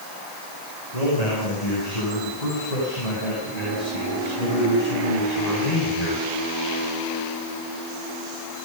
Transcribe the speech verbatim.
Well, now, my dear sir, the first question I have to ask you is whether this is your name here.